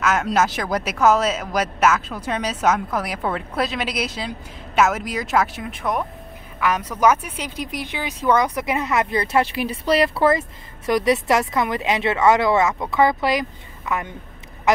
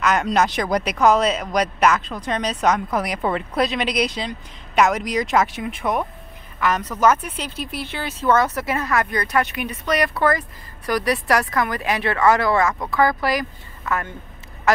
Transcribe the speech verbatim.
I'm not sure what they call it, what the actual term is, so I'm calling it forward collision mitigation. That would be your traction control. Um, so lots of safety features. You are also going to have your touchscreen display, of course. So this does come with Android Auto or Apple CarPlay. Um,